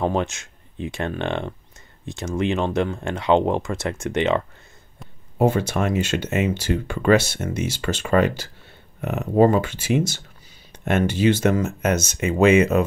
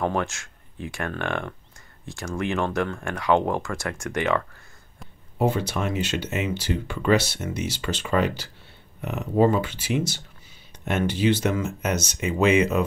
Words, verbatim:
how much you can uh, you can lean on them and how well protected they are. Over time, you should aim to progress in these prescribed uh, warm-up routines and use them as a way of